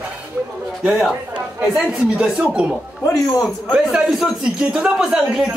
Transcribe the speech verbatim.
Yaya, est-ce intimidation comment? What do you want? Mais ça, ils sont tickets, tu n'as pas ça anglais.